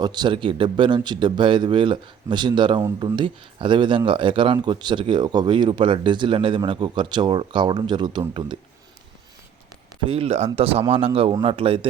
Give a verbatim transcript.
వచ్చేసరికి డెబ్బై నుంచి డెబ్బై ఐదు వేల మెషిన్ ధర ఉంటుంది. అదేవిధంగా ఎకరానికి వచ్చేసరికి ఒక వెయ్యి రూపాయల డీజిల్ అనేది మనకు ఖర్చు కావడం జరుగుతుంటుంది. ఫీల్డ్ అంత సమానంగా ఉన్నట్లయితే